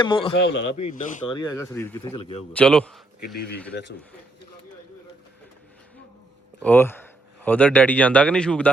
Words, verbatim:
ਹਿਸਾਬ ਲਾ ਲਾ ਵੀ ਇੰਨਾ ਵੀ ਤਾਂ ਨਹੀਂ ਹੈਗਾ ਸਰੀਰ ਕਿੱਥੇ ਚਲ ਗਿਆ ਹੋਊਗਾ ਚਲੋ ਕਿੰਨੀ ਵੀਕਨੈਸ ਹੋ ਉਹ ਉਧਰ ਡੈਡੀ ਜਾਂਦਾ ਕਿ ਨਹੀਂ ਸ਼ੂਕ ਦਾ